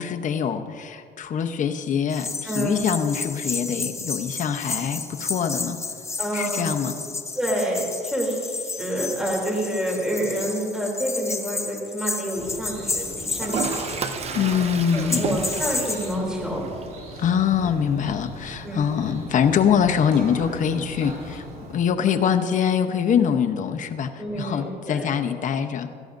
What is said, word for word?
是得有除了学习，体育项目你是不是也得有一项还不错的呢？是这样吗？嗯，对，确实，呃，就是人，呃，这个美国人就起码得有一项就是自己擅长的。嗯，我算是羽毛球。啊，明白了。嗯，反正周末的时候你们就可以去，又可以逛街，又可以运动运动，是吧？然后嗯，在家里待着。